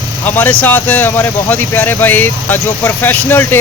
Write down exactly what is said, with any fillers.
हमारे साथ हमारे बहुत ही प्यारे भाई जो प्रोफेशनल